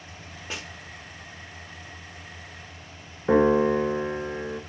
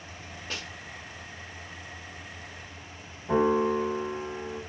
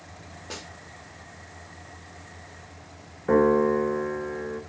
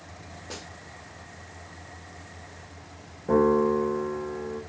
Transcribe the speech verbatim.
(no speech)